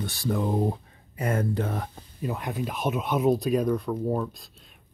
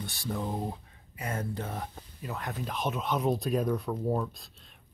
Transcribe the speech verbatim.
the snow and, uh, you know, having to huddle, huddle together for warmth